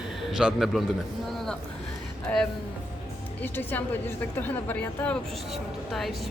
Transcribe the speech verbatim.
Żadne blondyny. No, no, no. Um, jeszcze chciałam powiedzieć, że tak trochę na wariata, bo przyszliśmy tutaj,